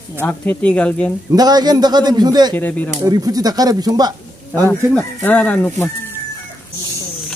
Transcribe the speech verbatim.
Aktheti galgen. Ndaka galgen, ndaka de bisonde. Rifuji dakare bisongba. Anu cengna. Ah, ranuk mah.